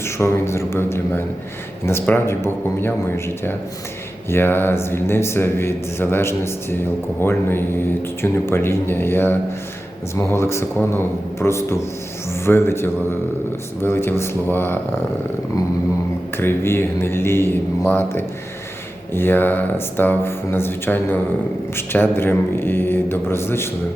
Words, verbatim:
що він зробив для мене. І насправді Бог поміняв моє життя. Я звільнився від залежності алкогольної, тютюнопаління. Я з мого лексикону просто вилетіло, вилетіли слова криві, гнилі, мати. Я став надзвичайно щедрим і доброзичливим.